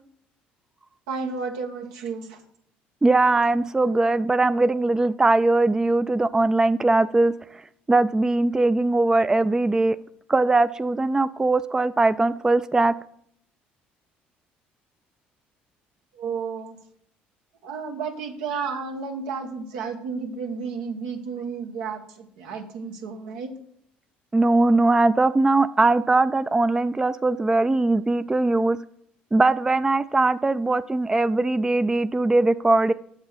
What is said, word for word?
Fine, what about you? Yeah, I'm so good, but I'm getting a little tired due to the online classes that's been taking over every day because I've chosen a course called Python Full Stack. Oh, uh, but it uh, online classes, I think it will be easy to grasp. I think so, right? No, no, as of now, I thought that online class was very easy to use, but when I started watching every day, day to day recording,